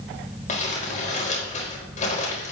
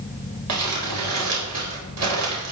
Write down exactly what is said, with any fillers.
(no speech)